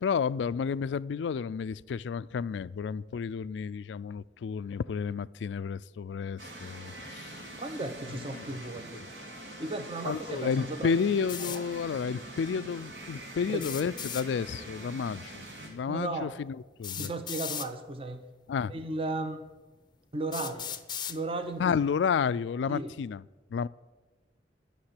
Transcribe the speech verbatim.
Però vabbè, ormai che mi sono abituato non mi dispiace manco a me, pure un po' i turni diciamo notturni, oppure le mattine presto presto. Quando è che ci sono più voti? Allora, il periodo, allora, il periodo, il periodo vedete da adesso, da maggio, da maggio no, fino a ottobre. Mi sono spiegato male, scusami. Ah. Il, um, l'orario, l'orario. Ah, l'orario, la mattina. La